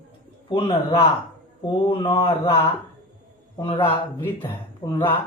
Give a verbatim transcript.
पुनरा पुनरा पुनरावृत्त है पुनरा